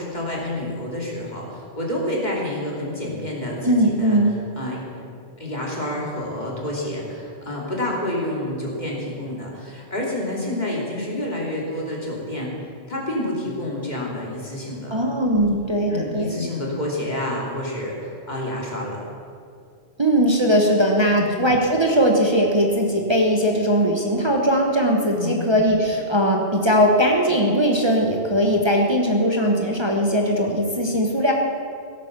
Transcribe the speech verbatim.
到外面旅游的时候，我都会带着一个很简便的自己的嗯嗯。呃牙刷儿和拖鞋，呃，不大会用酒店提供的。而且呢，现在已经是越来越多的酒店，它并不提供这样的一次性的，哦，对的嗯，一次对的。性的拖鞋呀，或是啊牙刷了。嗯，是的是的。那外出的时候其实也可以自己备一些这种旅行套装，这样子既可以，呃，比较干净卫生，也可以在一定程度上减少一些这种一次性塑料。